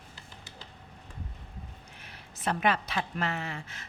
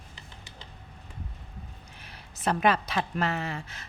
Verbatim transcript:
สำหรับถัดมา